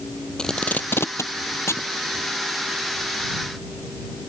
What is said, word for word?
(no speech)